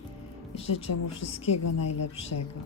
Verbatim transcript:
Życzę mu wszystkiego najlepszego.